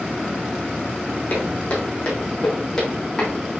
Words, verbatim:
(no speech)